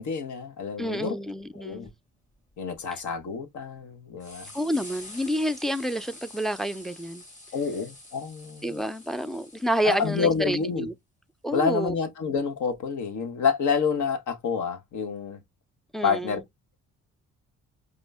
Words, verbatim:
Hindi na, alam mo Mm, noon mm. yung nagsasagutan, 'di ba? Oo naman, hindi healthy ang relasyon 'pag wala kayong ganyan. Oo, parang 'Di ba, parang hinahayaan niyo na lang yung Nakaka-abnormal sarili yun, niyo. eh. Wala naman Oo. yatang ganong couple, eh, yung la lalo na ako, ah, yung partner Mm.